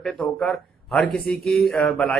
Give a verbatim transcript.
होकर हर किसी की भलाई